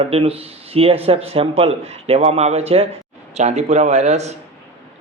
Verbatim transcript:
દર્દીનું CSF sample લેવામાં આવે છે. ચાંદીપુરા વાયરસ